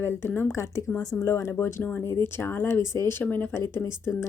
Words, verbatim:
వెళ్తున్నాం. కార్తీక మాసంలో వనభోజనం అనేది చాలా విశేషమైన ఫలితం ఇస్తుంది.